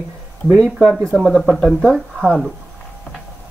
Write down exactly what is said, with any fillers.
ಬಿಳಿ ಕ್ರಾಂತಿ ಸಂಬಂಧಪಟ್ಟಂತ ಹಾಲು.